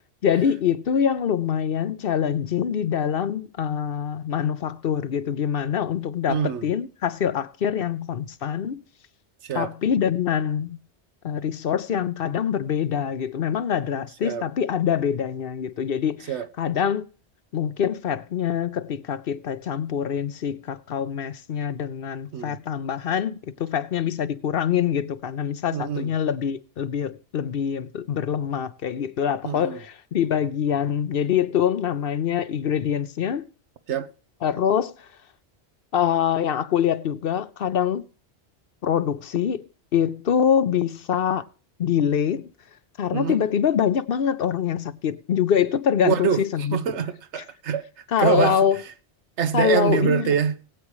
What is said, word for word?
Jadi itu yang lumayan challenging di dalam, eee, manufaktur gitu, gimana untuk Mmm. dapetin hasil akhir yang konstan, Siap. tapi dengan, eee, resource yang kadang berbeda gitu. Memang nggak drastis, Siap. tapi ada bedanya gitu. Jadi Siap. kadang mungkin fat-nya ketika kita campurin si kakao mash-nya dengan fat Mmm. tambahan, itu fat-nya bisa dikurangin gitu, karena misal satunya Mhm. lebih lebih lebih berlemak kayak gitulah. Pokoknya Mhm. di bagian jadi itu namanya ingredients-nya. Siap. Terus, eee, yang aku lihat juga kadang produksi itu bisa delayed karena Mhm. tiba-tiba banyak banget orang yang sakit, juga itu tergantung Waduh. season-nya sih. Keras. Kalau kalau S-D-M dia ini berarti ya?